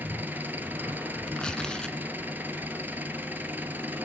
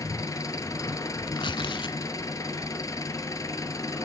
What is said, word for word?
(no speech)